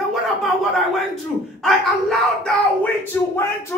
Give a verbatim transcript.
And what about what I went through? I allowed that which you went through